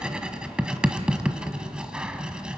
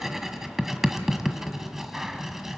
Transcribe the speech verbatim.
(no speech)